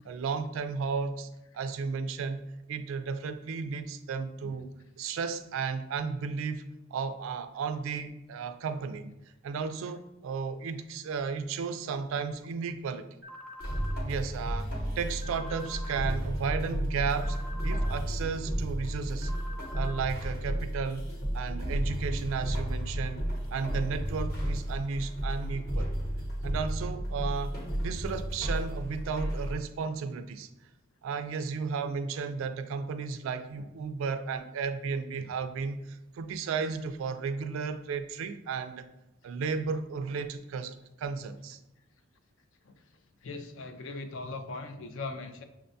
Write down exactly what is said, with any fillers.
Uh, long time hours, as you mentioned, it definitely leads them to stress and unbelief of, uh, on the uh, company. And also uh, it, uh, it shows sometimes inequality. Yes, uh, tech startups can widen gaps if access to resources uh, like uh, capital and education, as you mentioned, and the network is une- unequal. And also, uh, disruption without responsibilities. Uh, yes, you have mentioned that the companies like Uber and Airbnb have been criticized for regulatory and labor related concerns. Yes, I agree with all the points which you have mentioned.